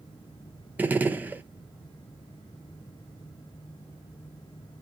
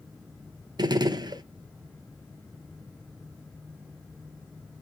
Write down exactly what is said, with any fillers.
(no speech)